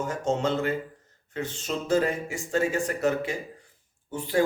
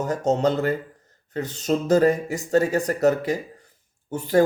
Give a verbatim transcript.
है कोमल रहे, फिर शुद्ध रहे, इस तरीके से करके उससे